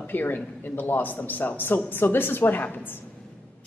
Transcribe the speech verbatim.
appearing in the laws themselves. So, so this is what happens.